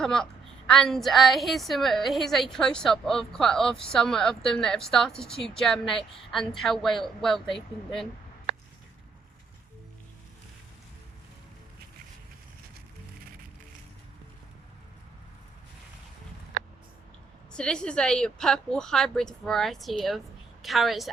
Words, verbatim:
come up, and uh, here's some here's a close-up of quite of some of them that have started to germinate and how well well they've been doing. So this is a purple hybrid variety of carrots,